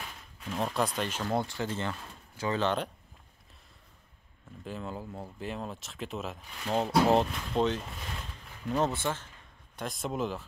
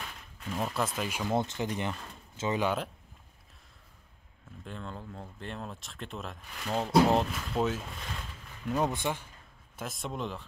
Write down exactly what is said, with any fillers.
Mana orqasidagi shu mol chiqadigan joylari. Mana bemalol mol bemalol chiqib ketaveradi. Mol, ot, qo'y nima bo'lsa tashsa bo'ladi.